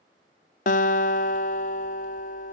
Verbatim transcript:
(no speech)